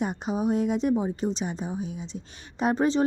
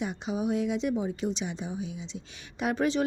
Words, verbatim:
চা খাওয়া হয়ে গেছে, বরকেও চা দেওয়া হয়ে গেছে। তারপরে চলে